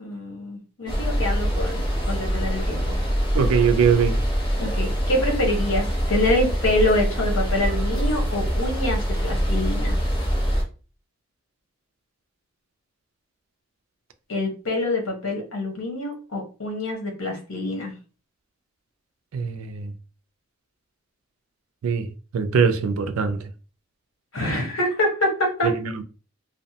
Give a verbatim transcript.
Mm, les digo que hablo por, con detener el tiempo. Ok, ok, ok. Ok, ¿qué preferirías? ¿Tener el pelo hecho de papel aluminio o uñas de plastilina? ¿El pelo de papel aluminio o uñas de plastilina? Eh, sí, el pelo es importante. Sí, no.